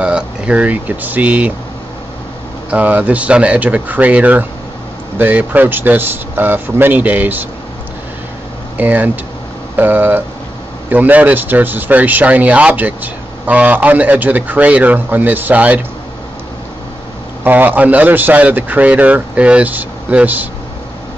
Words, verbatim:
Uh, here you can see uh, this is on the edge of a crater. They approached this uh, for many days, and uh, you'll notice there's this very shiny object uh, on the edge of the crater on this side. Uh, on the other side of the crater is this